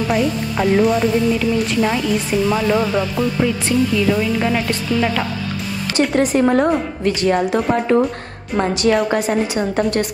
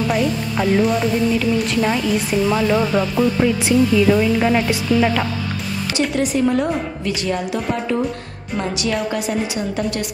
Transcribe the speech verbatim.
పై అల్లు అరవింద్ నిర్మించిన ఈ సినిమాలో రకుల్ ప్రీత్ సింగ్ హీరోయిన్గా నటిస్తుందట. చిత్రసీమలో విజయాలతో పాటు మంచి అవకాశాన్ని సొంతం చేసుకు